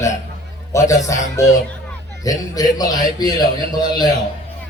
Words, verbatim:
แหละว่าจะสร้างโบสถ์เห็นเห็นมาหลายปีแล้วยังเพลินแล้ว